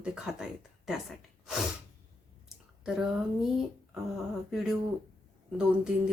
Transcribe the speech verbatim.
ते खाता येतं त्यासाठी. तर मी व्हिडिओ दोन तीन